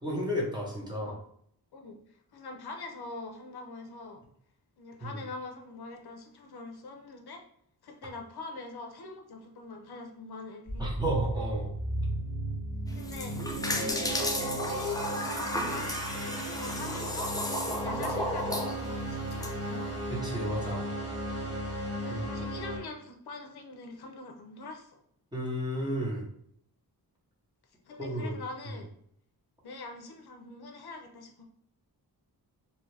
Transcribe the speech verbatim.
그거 힘들겠다, 진짜. 어. 그래서 난 반에서 한다고 해서 이제 반에 음. 남아서 공부하겠다는 신청서를 썼는데 그때 나 포함해서 세 명밖에 없었던 거야. 반에서 공부하는 애들이. 어, 어. 근데 그치, 맞아. 이제 일 학년 각반 선생님들이 감독을 안 돌았어. 음. 근데 그래서 나는 내 양심상 공부는 해야겠다 싶어.